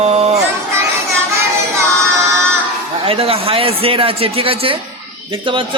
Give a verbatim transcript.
এই দেখো highest Z আছে, ঠিক আছে দেখতে পাচ্ছ।